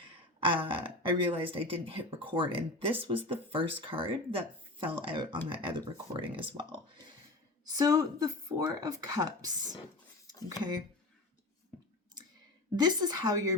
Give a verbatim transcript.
uh, I realized I didn't hit record, and this was the first card that fell out on that other recording as well. So the Four of Cups, okay, this is how you're